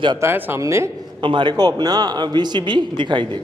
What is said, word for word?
जाता है, सामने हमारे को अपना वी सी बी दिखाई देगा।